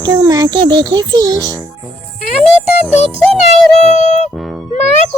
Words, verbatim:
কেউ মাকে দেখেছিস? আমি তো দেখি নাই রে। মা